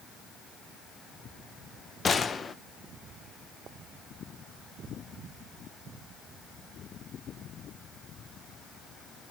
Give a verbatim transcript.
(no speech)